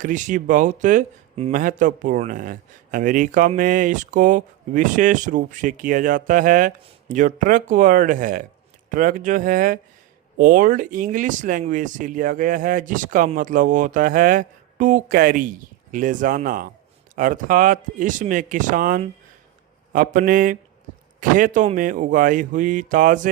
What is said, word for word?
कृषि बहुत महत्वपूर्ण है। अमेरिका में इसको विशेष रूप से किया जाता है। जो ट्रक वर्ड है, ट्रक जो है ओल्ड इंग्लिश लैंग्वेज से लिया गया है, जिसका मतलब होता है टू कैरी, ले जाना। अर्थात इसमें किसान अपने खेतों में उगाई हुई ताज़े